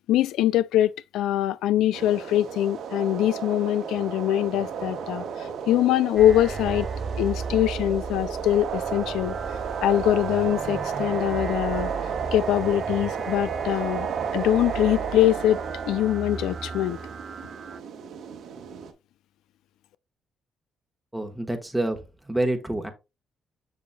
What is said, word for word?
misinterpret uh, unusual phrasing, and this moment can remind us that uh, human oversight institutions are still essential. Algorithms extend our uh, capabilities, but uh, don't replace it human judgment. Oh, that's uh, very true.